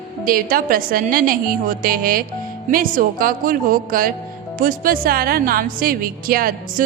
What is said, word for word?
देवता प्रसन्न नहीं होते हैं। मैं शोकाकुल होकर पुष्पसारा नाम से विख्यात